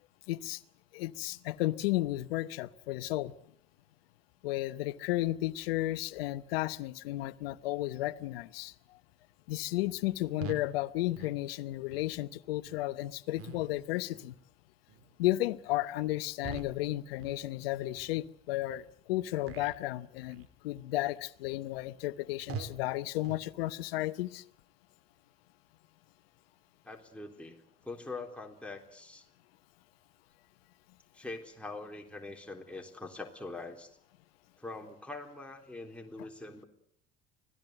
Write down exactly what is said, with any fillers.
It's it's a continuous workshop for the soul, with recurring teachers and classmates we might not always recognize. This leads me to wonder about reincarnation in relation to cultural and spiritual diversity. Do you think our understanding of reincarnation is heavily shaped by our cultural background, and could that explain why interpretations vary so much across societies? Absolutely. Cultural context shapes how reincarnation is conceptualized. From karma in Hinduism